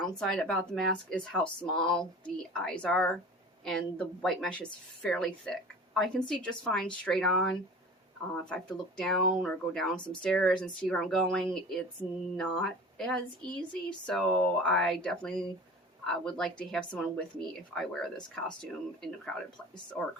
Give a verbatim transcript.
downside about the mask is how small the eyes are, and the white mesh is fairly thick. I can see just fine straight on. Uh, if I have to look down or go down some stairs and see where I'm going, it's not as easy. So I definitely uh, would like to have someone with me if I wear this costume in a crowded place or